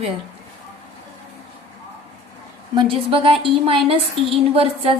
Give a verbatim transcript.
म्हणजेच बघा e minus E इनवर्सचा